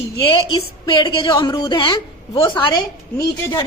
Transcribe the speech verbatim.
ये इस पेड़ के जो अमरूद हैं वो सारे नीचे झड़